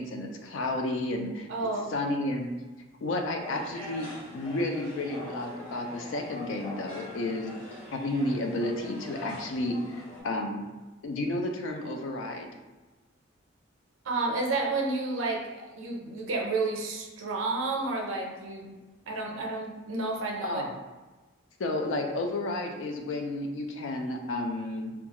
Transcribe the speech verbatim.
and it's cloudy and it's Oh. sunny. And what I absolutely really, really love about the second game, though, is having the ability to actually, um, do you know the term override? Um, is that when you like you you get really strong or like you I don't I don't know if I know it. Oh, so like override is when you can um